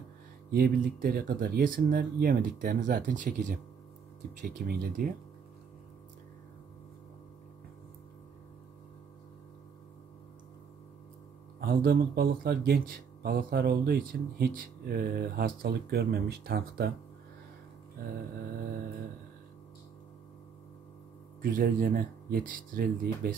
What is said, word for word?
Yiyebildikleri kadar yesinler. Yemediklerini zaten çekeceğim. Dip çekimiyle diye. Aldığımız balıklar genç balıklar olduğu için hiç e, hastalık görmemiş tankta. E, güzelce yetiştirildiği,